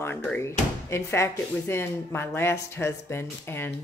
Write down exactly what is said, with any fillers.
laundry. In fact, it was in my last husband and